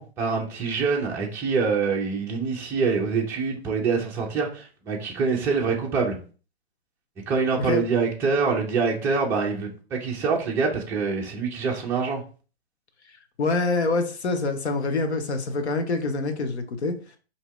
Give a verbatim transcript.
par un petit jeune à qui euh, il initie aux études pour l'aider à s'en sortir, bah, qui connaissait le vrai coupable. Et quand il en parle au Ok. directeur, le directeur, bah, il veut pas qu'il sorte, le gars, parce que c'est lui qui gère son argent. Ouais, ouais, c'est ça, ça, ça me revient un peu. Ça, ça fait quand même quelques années que je l'écoutais.